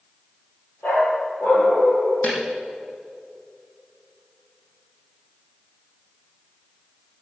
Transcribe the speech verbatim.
(no speech)